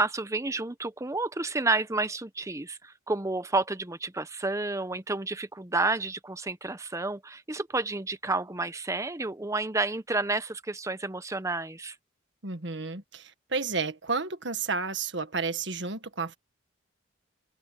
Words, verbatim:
cansaço vem junto com outros sinais mais sutis, como falta de motivação, ou então dificuldade de concentração, isso pode indicar algo mais sério ou ainda entra nessas questões emocionais? Uhum. Pois é, quando o cansaço aparece junto com a